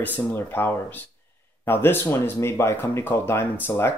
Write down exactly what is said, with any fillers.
similar powers. Now this one is made by a company called Diamond Select.